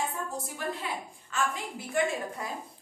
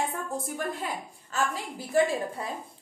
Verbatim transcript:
ऐसा पॉसिबल है? आपने एक बीकर ले रखा है,